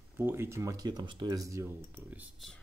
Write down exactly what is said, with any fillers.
по этим макетам, что я сделал. То есть